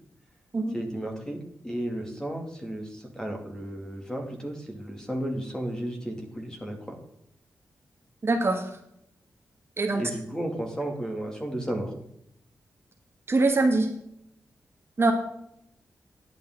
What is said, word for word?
Mmh. qui a été meurtri et le sang, c'est le sang alors le vin plutôt, c'est le symbole du sang de Jésus qui a été coulé sur la croix. D'accord et donc Et du coup, on prend ça en commémoration de sa mort. Tous les samedis? Non?